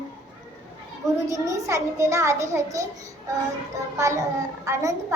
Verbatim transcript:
गुरुजींनी सांगितलेल्या आदेशाचे पाल आनंद